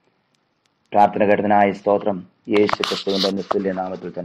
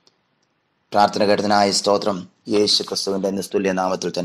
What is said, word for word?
പ്രാർത്ഥന കേട്ടതിനായ സ്തോത്രം. യേശു ക്രിസ്തുവിന്റെ നിസ്തുല്യ നാമത്തിൽ തന്നെ.